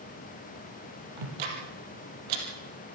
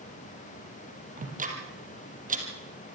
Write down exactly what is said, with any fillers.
(no speech)